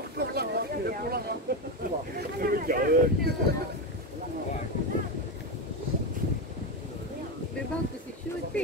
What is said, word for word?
Le banque de sécurité.